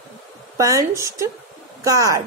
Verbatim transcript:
punched card.